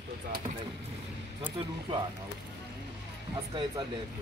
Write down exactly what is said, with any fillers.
Sono lunghi, a sky left.